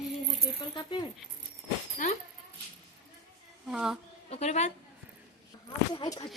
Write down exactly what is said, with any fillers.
ये है पीपल का पेड़। हाँ हाँ, ओकरे बाद हाँ पे है